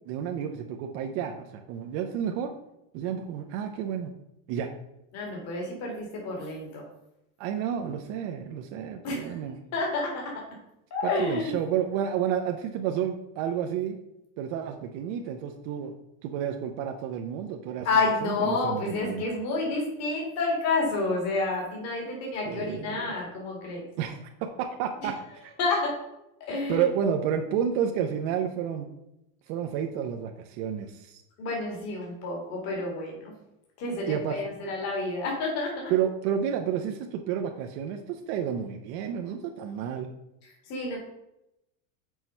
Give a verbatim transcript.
de un amigo que se preocupa y ya, o sea, como, ¿ya estás mejor? Pues ya un poco, ah, qué bueno, y ya. Ah, no, pero ahí sí perdiste por lento. Ay, no, lo sé, lo sé, perdóname. Parte del show. Bueno, bueno, bueno, a ti te pasó algo así, pero estabas pequeñita, entonces tú, tú podías culpar a todo el mundo. Tú eras Ay, no, pues es que es muy distinto el caso, o sea, a ti nadie te tenía que orinar, ¿cómo crees? Pero bueno, pero el punto es que al final fueron, fueron feitas las vacaciones. Bueno, sí, un poco, pero bueno, ¿qué se le puede hacer a la vida? Pero, pero mira, pero si esa es tu peor vacaciones, esto te ha ido muy bien, no está tan mal. Sí, no.